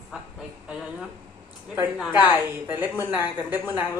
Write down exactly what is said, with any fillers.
ไก่อะไรนะไก่แต่เล็บมือนางแต่เล็บมือนาง